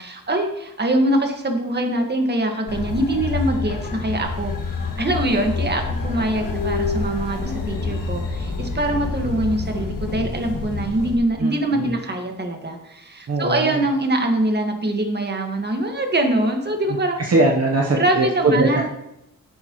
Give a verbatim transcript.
"Ay, ayaw mo na kasi sa buhay natin kaya ka ganyan." Hindi nila ma-gets na kaya ako alam mo yun, kaya ako pumayag na para sumama nga dun sa teacher ko is para matulungan yung sarili ko dahil alam ko na hindi niyo na hindi naman nila Mm. kaya talaga. So ayun Oo. ang inaano nila na piling mayaman ako, yung mga gano'n. So 'di ba parang, Kasi ano nasa grabe naman.